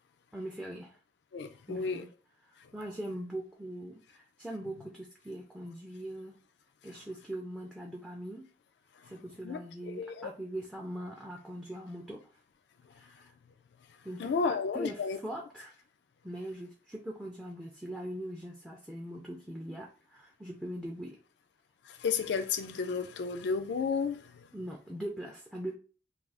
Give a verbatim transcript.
on ne fait rien. Oui. Oui. Moi, j'aime beaucoup, j'aime beaucoup tout ce qui est conduire, des choses qui augmentent la dopamine. C'est pour cela que j'ai appris récemment à conduire en moto. Je suis ouais, très ouais, forte, mais je, je peux conduire en moto. S'il y a une urgence, c'est une moto qu'il y a, je peux me débrouiller. Et c'est quel type de moto? Deux roues? Non, deux places. À deux